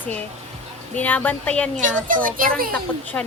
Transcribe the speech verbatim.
Kasi binabantayan niya, so parang takot siya